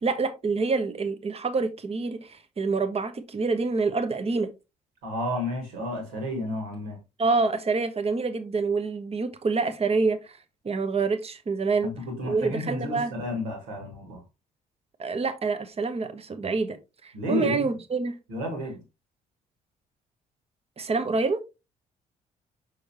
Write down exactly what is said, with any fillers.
لا لا، اللي هي ال- ال- الحجر الكبير، المربعات الكبيرة دي من الأرض قديمة. اه ماشي، اه اثريه نوعا ما. اه أثرية، فجميلة جدا، والبيوت كلها أثرية، يعني متغيرتش من زمان. انتوا كنتوا محتاجين ودخلنا تنزلوا بقى. السلام بقى فعلا والله. لا لا السلام لا، بس بعيدة. المهم يعني ليه؟ ومشينا. دي قريبه جدا. السلام قريبة.